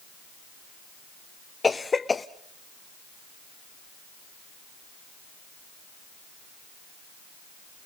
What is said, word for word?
(no speech)